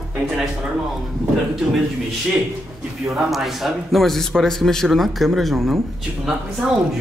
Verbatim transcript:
A internet tá normal, né? Pior que eu tenho medo de mexer e piorar mais, sabe? Não, mas isso parece que mexeram na câmera, João, não? Tipo, na... mas aonde?